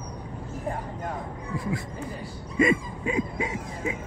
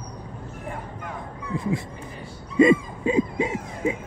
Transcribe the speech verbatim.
Yeah, no.